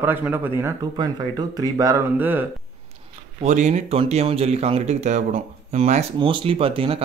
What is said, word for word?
அப்ராக்சிமேட்டாக பார்த்தீங்கன்னா two point five to three barrel வந்து ஒரு யூனிட் டுவெண்ட்டி எம்எம் ஜெல்லி காங்கிரீட்டுக்கு தேவைப்படும். மேக்ஸ் மோஸ்ட்லி பார்த்தீங்கன்னா